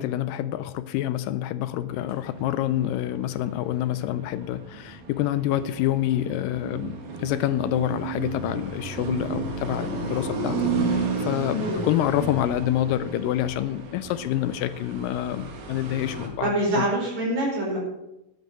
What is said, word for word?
اللي أنا باحب أخرج فيها مثلًا باحب أخرج أروح أتمرّن آآ مثلًا أو إن أنا مثلًا باحب يكون عندي وقت في يومي آآ إذا كان أدوّر على حاجة تبع ال الشغل أو تبع الدراسة بتاعتي، فباكون معرّفهم على قد ما أقدر جدولي عشان ما يحصلش بيننا مشاكل، ما ما نتضايقش من ما بعض كده. بيزعلوش منّك لمّا